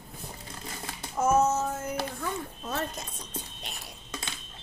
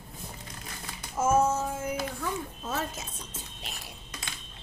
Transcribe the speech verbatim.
और हम और क्या सीख सकते हैं।